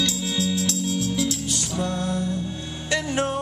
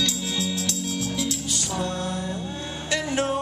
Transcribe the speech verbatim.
Smile and know